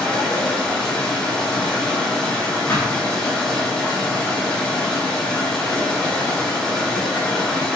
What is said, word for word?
(no speech)